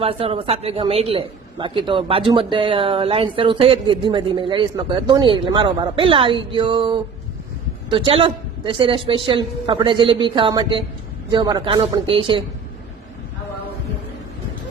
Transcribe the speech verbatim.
સાત વાગ્યામાં એટલે બાકી તો બાજુમાં જ લાઈન શરૂ થઈ જ ગઈ ધીમે ધીમે. લેડીઝમાં કોઈ હતું નહીં એટલે મારો મારો પહેલા આવી ગયો. તો ચાલો દશેરા સ્પેશિયલ ફાફડા જલેબી ખાવા માટે જો મારો કાનો પણ કહે છે